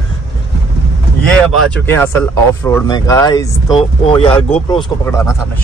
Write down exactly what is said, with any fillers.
ये अब आ चुके हैं असल ऑफ रोड में गाइस। तो ओ यार गोप्रो उसको पकड़ाना था।